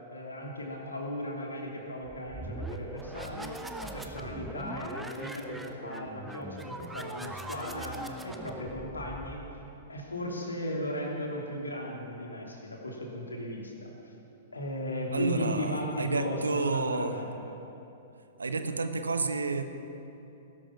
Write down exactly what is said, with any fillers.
anche la paura magari che provoca nel gioco. Compagni è forse il regno più grande di Messi da questo punto di vista. Eh, allora, hai detto, hai detto tante cose